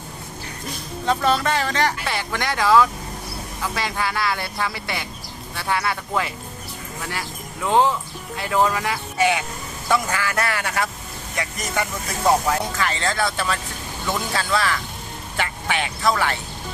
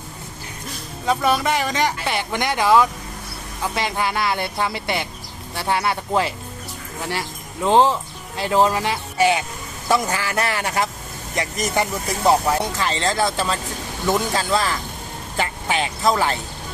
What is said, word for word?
รับรองได้วันนี้แตกวันนี้เดี๋ยวเอาแป้งทาหน้าเลยถ้าไม่แตกเราทาหน้าตะกล้วยวันนี้รู้ไอโดนวันนี้แตกต้องทาหน้านะครับอย่างที่ท่านบุญถึงบอกไว้ไข่แล้วเราจะมาลุ้นกันว่าจะแตกเท่าไหร่